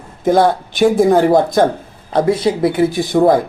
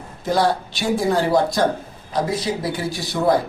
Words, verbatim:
त्याला छेद देणारी वाटचाल अभिषेक बेकरीची सुरू आहे.